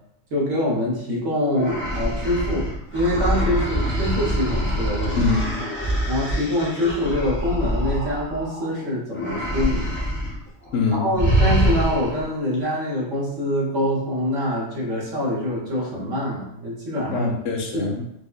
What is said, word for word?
就给我们提供呃支付，因为当时是支付系统出的问题，然后提供支付这个功能，那家公司是怎么处理？嗯，然后但是呢，我跟人家那个公司沟通，那这个效率就就很慢了，基本上对是。